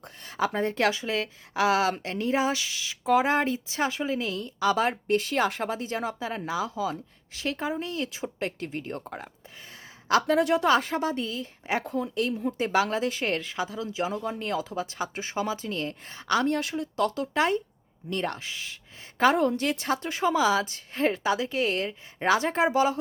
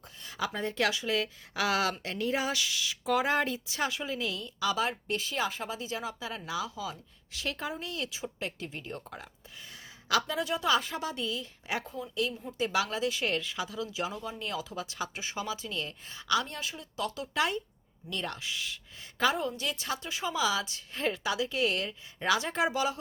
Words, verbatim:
আপনাদেরকে আসলে নিরাশ করার ইচ্ছা আসলে নেই, আবার বেশি আশাবাদী যেন আপনারা না হন, সেই কারণেই এই ছোট্ট একটি ভিডিও করা। আপনারা যত আশাবাদী এখন এই মুহূর্তে বাংলাদেশের সাধারণ জনগণ নিয়ে অথবা ছাত্র সমাজ নিয়ে, আমি আসলে ততটাই নিরাশ। কারণ যে ছাত্র সমাজ তাদেরকে রাজাকার বলা